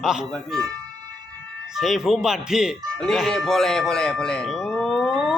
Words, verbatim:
หมู่บ้านพี่ชัยภูมิบ้านพี่อันนี้พอแลพอแลพอแลโอ้